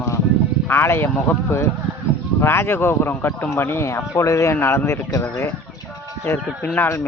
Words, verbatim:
ஆலய முகப்பு ராஜகோபுரம் கட்டும் பணி அப்பொழுதே நடந்திருக்கிறது. இதற்கு பின்னால்